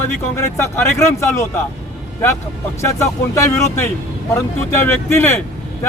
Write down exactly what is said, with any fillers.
राष्ट्रवादी काँग्रेसचा कार्यक्रम चालू होता, त्या पक्षाचा कोणताही विरोध नाही, परंतु त्या व्यक्तीने